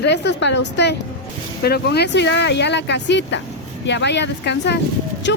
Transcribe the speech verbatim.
El resto es para usted. Pero con eso irá allá a la casita. Ya vaya a descansar.